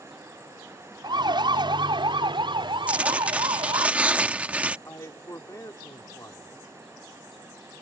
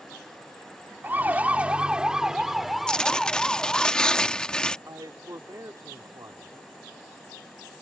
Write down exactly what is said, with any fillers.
I forbear pain flying.